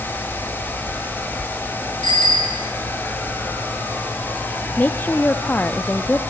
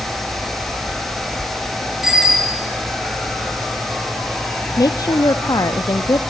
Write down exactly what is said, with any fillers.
Make sure your car is in good